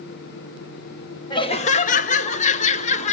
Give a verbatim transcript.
(no speech)